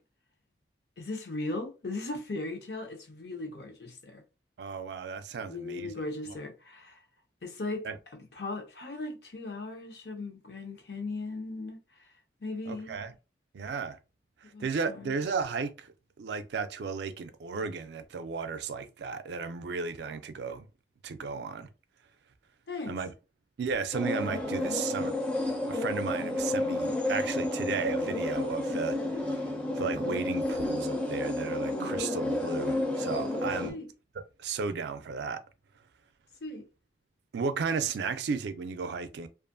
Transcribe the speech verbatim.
Is this real? Is this a fairy tale? It's really gorgeous there. Oh wow, that sounds Really amazing. gorgeous Well, there. It's like that, um, probably probably like two hours from Grand Canyon, maybe okay. Yeah. There's two a there's a hours. hike like that to a lake in Oregon that the water's like that that I'm really dying to go to go on. I Nice. might, yeah, something I might do this summer. A friend of mine sent me actually today a video of the the like wading pools up there that are like crystal blue. So Oh, I'm sweet, so down for that. sweet. What kind of snacks do you take when you go hiking?